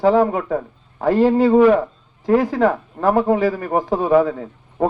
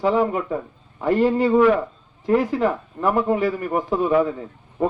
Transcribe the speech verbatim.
సలాం కొట్టాలి. అవన్నీ కూడా చేసిన నమ్మకం లేదు మీకు వస్తుందో రాదని.